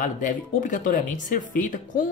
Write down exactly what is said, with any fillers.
deve obrigatoriamente ser feita com